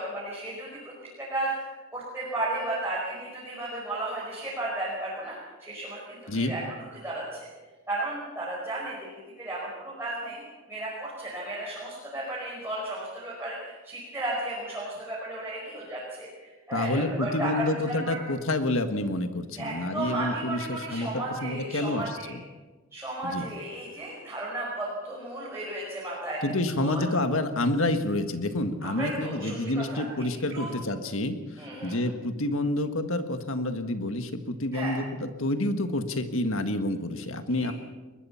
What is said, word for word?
মানে সে যদি প্রত্যেকটা কাজ করতে পারে বা তাকে নিয়ে যদি এভাবে বলা হয় যে সে পারবে আমি পারবো না, সেই সময় কিন্তু জি। এখন হতে দাঁড়াচ্ছে। কারণ তারা জানে যে পৃথিবীর এমন কোনো কাজ নেই মেয়েরা করছে না। মেয়েরা সমস্ত ব্যাপারে ইনভলভ, সমস্ত ব্যাপারে শিখতে রাজি এবং সমস্ত ব্যাপারে ওরা এগিয়েও যাচ্ছে। হ্যাঁ? তাহলে এবার টাকা রোজগার প্রতিবন্ধকতাটা করে কোথায় বলে আপনি মনে করছেন? নারী একদম এবং আমি মনে পুরুষের করি সমতার সমাজে, প্রসঙ্গটা কেন সমাজে, আসছে? জি। সমাজে এই যে ধারণাবদ্ধ মূল হয়ে রয়েছে মাথায়। কিন্তু এই সমাজে তো আবার আমরাই রয়েছি। দেখুন, আমি আমরাই তো আপনাকে যে যে সত্যি জিনিসটি কথা। পরিষ্কার কিন্তু করতে চাচ্ছি হুম, হুম। যে প্রতিবন্ধকতার কথা আমরা যদি বলি, সে হ্যাঁ। প্রতিবন্ধকতা তৈরিও তো করছে এই নারী এবং পুরুষে। আপনি আপ